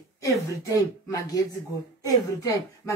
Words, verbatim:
every time magetsi go, every time